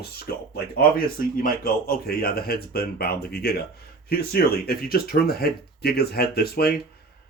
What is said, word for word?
skull. Like, obviously, you might go, okay, yeah, the head's been bound like a Giga. Seriously, if you just turn the head Giga's head this way,